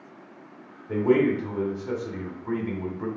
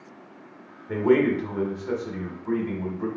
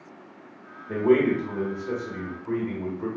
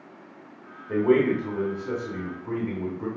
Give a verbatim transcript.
They waited till the necessity of breathing would